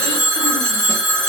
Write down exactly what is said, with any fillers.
(no speech)